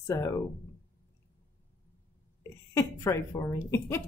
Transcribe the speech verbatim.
So pray for me.